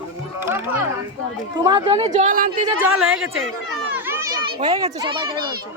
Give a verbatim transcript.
তোমার জন্য জল আনতে যে জল হয়ে গেছে হয়ে গেছে সবাই গায়ে বলছে